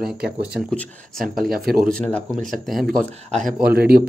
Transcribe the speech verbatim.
हैं क्या क्वेश्चन कुछ सैंपल या फिर ओरिजिनल आपको मिल सकते हैं, बिकॉज आई हैव ऑलरेडी